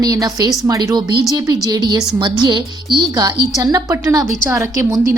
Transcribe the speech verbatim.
face ಮಾಡಿರೋ BJP JDS ಮಧ್ಯೆ ಈಗ ಈ ಚನ್ನಪಟ್ಟಣ ವಿಚಾರಕ್ಕೆ ಮುಂದಿನ